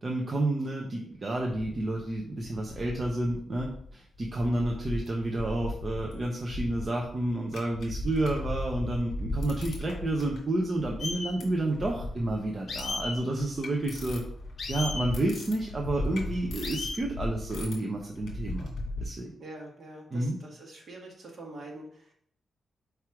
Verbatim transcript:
dann kommen, ne, die gerade die die Leute, die 'n bisschen was älter sind, ne, die kommen dann natürlich dann wieder auf, äh, ganz verschiedene Sachen und sagen, wie's früher war und dann kommen natürlich direkt wieder so Impulse und am Ende landen wir dann doch immer wieder da. Also, das ist so wirklich so, ja, man will's nicht, aber irgendwie es führt alles so irgendwie immer zu dem Thema. Deswegen. Ja, ja, das Mhm. das ist schwierig zu vermeiden.